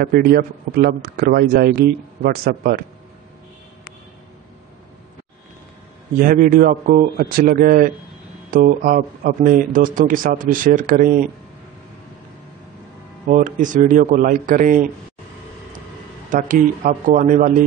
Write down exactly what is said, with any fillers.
PDF उपलब्ध करवाई जाएगी व्हाट्सएप पर। यह वीडियो आपको अच्छी लगे तो आप अपने दोस्तों के साथ भी शेयर करें और इस वीडियो को लाइक करें ताकि आपको आने वाली